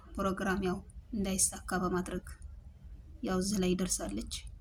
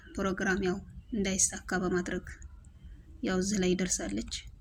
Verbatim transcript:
ፕሮግራም ያው እንዳይሳካ በማድረግ ያው እዚህ ላይ ደርሳለች።